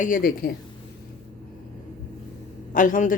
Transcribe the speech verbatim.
ये देखें अल्हम्दुलिल्लाह